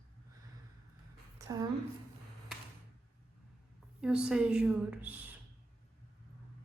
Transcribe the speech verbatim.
Tá? E os seis de ouros.